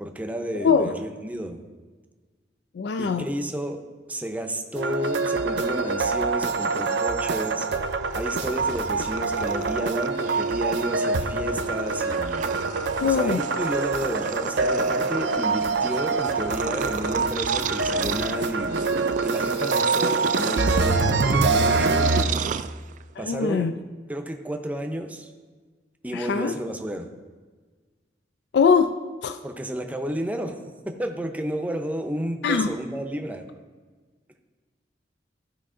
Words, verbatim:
porque era de, de Reino Unido. ¿Y qué Wow. hizo? Se gastó, se compró una mansión, se compró coches. Hay historias de los vecinos que la odiaban porque diario hacía fiestas y... O sea, él Uy. estudió de... O sea, aparte invirtió en teoría en una empresa que le salió mal y, y la gente pensó que tenía dinero. Pasaron, Ah. creo que cuatro años y volvió a ser Ajá. basurero. Oh. Porque se le acabó el dinero. Porque no guardó un peso, Ah. una libra.